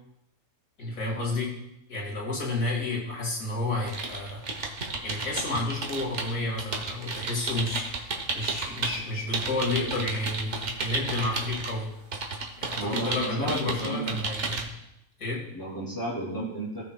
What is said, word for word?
يعني فاهم قصدي؟ يعني لو وصل النهائي يبقى حاسس إن هو هيبقى يعني تحسه ما عندوش قوة هجومية مثلًا أو تحسه مش مش مش مش بالقوة اللي يقدر يعني يند مع فريق قوي. يعني هو لو أعتقد كان لو كان ساعد لو كان ساعد إيه؟ لو كان ساعد قدام انتر